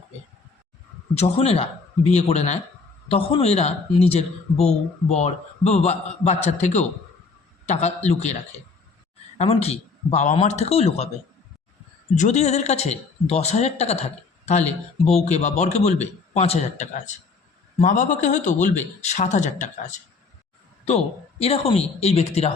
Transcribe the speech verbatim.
যখন এরা বিয়ে করে নেয় তখনও এরা নিজের বউ বর বা বাচ্চার থেকেও টাকা লুকিয়ে রাখে, এমনকি বাবা মার থেকেও লুকাবে। যদি এদের কাছে দশ হাজার টাকা থাকে তাহলে বউকে বা বরকে বলবে পাঁচ হাজার টাকা আছে, মা বাবাকে হয়তো বলবে সাত হাজার টাকা আছে। তো এরকমই এই ব্যক্তিরা